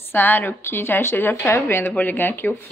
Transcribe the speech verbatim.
que já esteja fervendo. Eu vou ligar aqui o